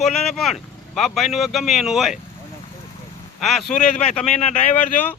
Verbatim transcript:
બોલે ને પણ બાપભાઈ નું ગમે એનું હોય. હા સુરેશભાઈ તમે એના ડ્રાઈવર છો?